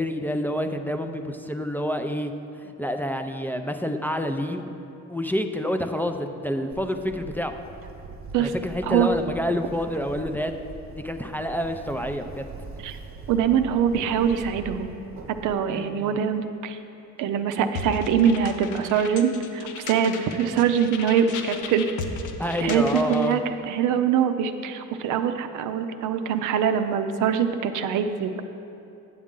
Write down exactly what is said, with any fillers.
ده اللي هو كان دايما بيبص له اللي هو ايه، لا ده يعني مثل اعلى ليه، وشيك اللي هو ده خلاص ده, ده الفاذر فيجر بتاعه. انا فاكر الحته اللي هو لما جه قال له فاذر او قال له داد، دي كانت حلقه مش طبيعيه بجد. ودايما هو بيحاول يساعده، حتى يعني هو دايما لما ساعد ايمي انها تبقى سارجنت، وساعد سارجنت ان هو يبقى كابتن. ايوه كانت حلوه قوي ان هو وفي الاول اول اول كام حلقه لما السارجنت كانتش عايز